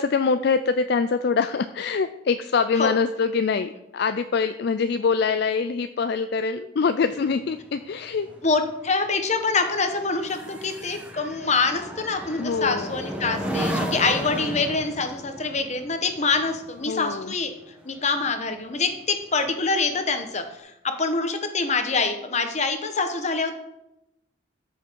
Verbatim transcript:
ते मोठे आहेत तर ते त्यांचा थोडा एक स्वाभिमान हो. असतो, की नाही आधी पहिल म्हणजे ही बोलायला येईल, ही पहल करेल मगच मी. मोठ्यापेक्षा पण आपण असं म्हणू शकतो, की ते एक मान असतो ना, आपण म्हणतो सासू आणि हो. सासरे शेवटी आई-वडील वेगळे आणि सासू-सासरे वेगळे आहेत ना, ते एक मान असतो. मी सासू हो. आहे, मी का माघार घेऊ? म्हणजे ते एक पर्टिक्युलर येतं त्यांचं. आपण म्हणू शकत नाही माझी आई. माझी आई पण सासू झाल्यावर